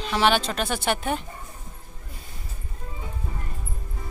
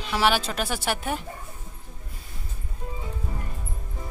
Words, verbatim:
हमारा छोटा सा छत है।